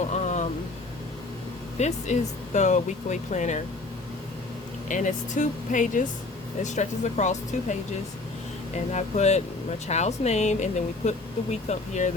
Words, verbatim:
Um, this is the weekly planner, and it's two pages. It stretches across two pages, and I put my child's name, and then we put the week up here.